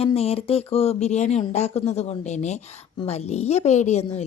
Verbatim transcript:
ഞാൻ നേരത്തെ ബിരിയാണി ഉണ്ടാക്കുന്നത് കൊണ്ട് തന്നെ വലിയ പേടിയൊന്നുമില്ല.